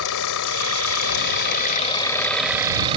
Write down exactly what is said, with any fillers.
(no speech)